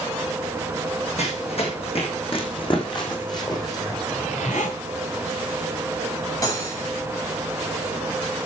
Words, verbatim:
(no speech)